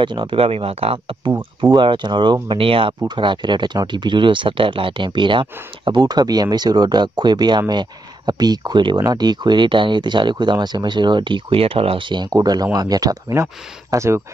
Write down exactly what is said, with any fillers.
ကျွန်တော်ပြပြပေးမှာကအပူအပူကတော့ကျွန်တော်တို့မနေ့ကအပူထွက်တာဖြစ်တဲ့အတွက်ကျွန်တော်ဒီဗီဒီယိုလေးကိုဆက်တက်လာတင်ပေးတာအပူထွက်ပြီးရမိတ်ဆွေတို့အတွက်ခွေပေးရမယ်အပီးခွေလေးပေါ့နော်ဒီခွေလေးတိုင်းလေးတခြားလေးခွေသွားမှဆိုမိတ်ဆွေတို့ဒီခွေရထွက်လာရှင်ကိုယ်တော့လုံးဝအမြတ်ထပ်ပါပြီနော်အဲဆို